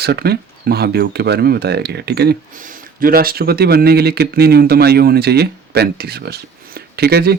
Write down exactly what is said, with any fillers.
इकसठ में महाभियोग के बारे में बताया गया। ठीक है जी। जो राष्ट्रपति बनने के लिए कितनी न्यूनतम आयु होनी चाहिए? पैंतीस वर्ष। ठीक है जी।